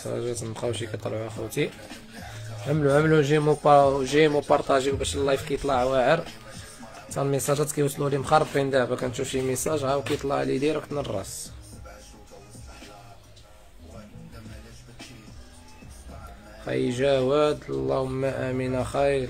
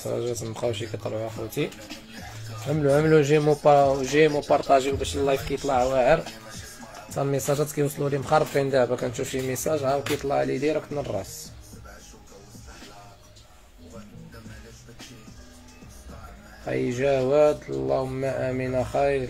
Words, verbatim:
الدراجات مابقاوش يكثروا اخوتي. عملوا عملوا جيمو با جيمو بارطاجيو باش اللايف كيطلع واعر. حتى الميساجات كيوصلوا لي مخربين. دابا كنشوف شي ميساج هاو كيطلع لي ديريكت من الراس. خي جواد اللهم امين اخاي